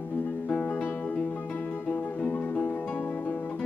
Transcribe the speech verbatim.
(no speech)